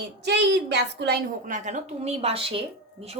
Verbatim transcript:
যেই ম্যাসকুলাইন হোক না কেন, তুমি বা সে ভীষণ